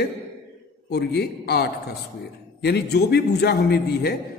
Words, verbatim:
और ये आठ का स्क्वायर, यानी जो भी भुजा हमें दी है